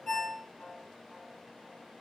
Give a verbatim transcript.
(no speech)